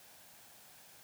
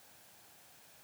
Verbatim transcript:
(no speech)